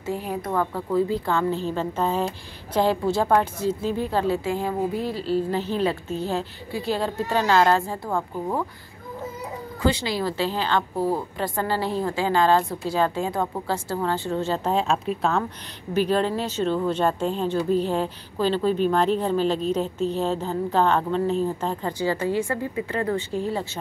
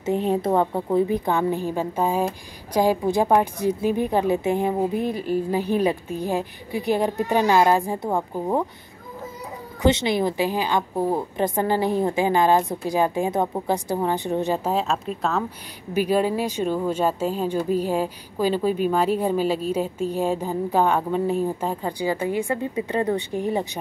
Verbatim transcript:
होते हैं तो आपका कोई भी काम नहीं बनता है, चाहे पूजा पाठ जितनी भी कर लेते हैं वो भी नहीं लगती है, क्योंकि अगर पितर नाराज़ हैं तो आपको वो खुश नहीं होते हैं, आपको प्रसन्न नहीं होते हैं, नाराज़ होके जाते हैं तो आपको कष्ट होना शुरू हो जाता है, आपके काम बिगड़ने शुरू हो जाते हैं। जो भी है कोई ना कोई बीमारी घर में लगी रहती है, धन का आगमन नहीं होता है, खर्च जाता है, ये सब भी पितृ दोष के ही लक्षण